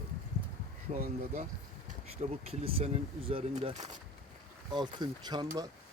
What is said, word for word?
Şu anda da işte bu kilisenin üzerinde altın çan var.